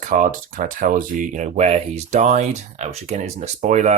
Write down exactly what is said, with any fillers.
card kind of tells you, you know, where he's died, uh, which again isn't a spoiler.